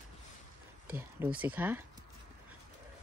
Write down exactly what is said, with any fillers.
เดี๋ยวดูสิคะ